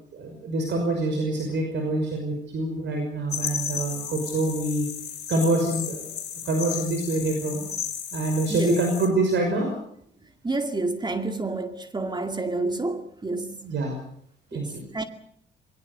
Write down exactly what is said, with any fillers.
this conversation. It's a great conversation with you right now, and uh, hope so we converse converse in this way later on. And shall we Yes. conclude this right now? Yes, yes. Thank you so much from my side also. Yes. Yeah. Thank Yes. you. Thank